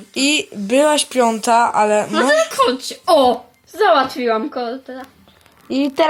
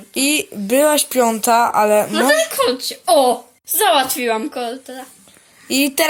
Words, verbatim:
I byłaś piąta, ale... No to kończ. O! Załatwiłam Colta. I teraz...